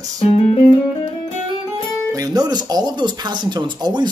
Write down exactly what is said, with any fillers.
Now you'll notice all of those passing tones always